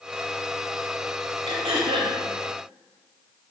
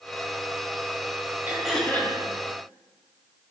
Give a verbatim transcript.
(no speech)